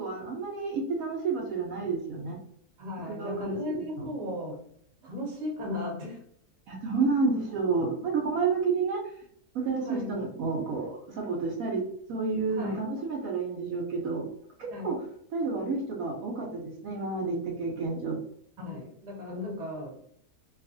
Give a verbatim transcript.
はあんまり行って楽しい場所じゃないですよね。はい。いや、風が丘ですけれども。全然でも、楽しいかなって。いや、どうなんでしょう。なんかこう前向きにね、新しい人はい。をこうサポートしたり、そういうのをはい。楽しめたらいいんでしょうけど、結はい。構態度悪い人が多かったですね、今まで行った経験上。はい。だからなんか、